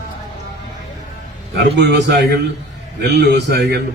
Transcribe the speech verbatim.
கரும்பு விவசாயிகள், நெல் விவசாயிகள்